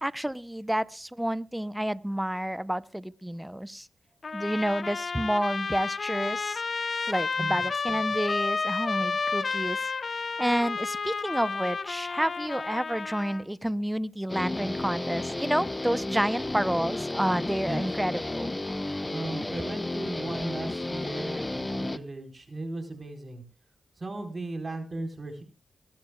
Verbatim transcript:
Actually, that's one thing I admire about Filipinos. Do you know the small gestures like a bag of candies, a homemade cookies? And speaking of which, have you ever joined a community lantern contest? You know, those giant paroles, uh, they're incredible. Um, I went to one last year in my village and it was amazing. Some of the lanterns were hu-